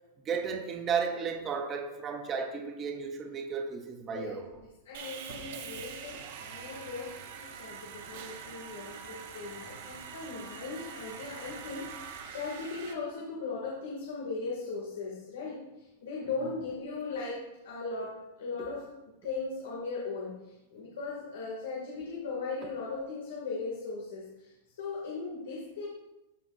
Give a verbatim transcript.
Get an indirect link contact from ChatGPT and you should make your thesis by your own. Yes, and basically related you work with ChatGPT to work with A I. Hmm. When we, I think I think ChatGPT also took a lot of things from various sources, right? They don't Mhm. give you like a lot a lot of things on their own because uh, ChatGPT provide you a lot of things from various sources. So in this thing